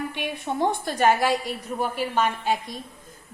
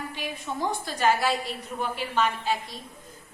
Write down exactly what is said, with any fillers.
সমস্ত জায়গায় এই ধ্রুবকের মান একই।